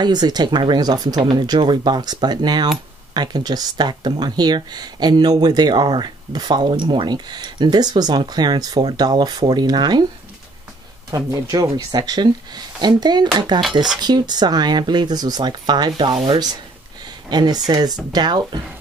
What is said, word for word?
I usually take my rings off and throw them in a jewelry box, but now I can just stack them on here and know where they are the following morning. And this was on clearance for a dollar forty-nine from the jewelry section. And then I got this cute sign. I believe this was like five dollars. And it says, doubt